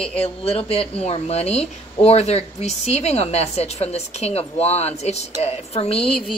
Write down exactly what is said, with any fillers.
a little bit more money, or they're receiving a message from this King of Wands. It's uh, for me, the